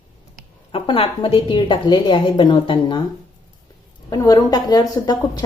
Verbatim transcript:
आपण आतमध्ये तीळ टाकलेले आहेत बनवताना, पण वरून टाकल्यावर सुद्धा खूप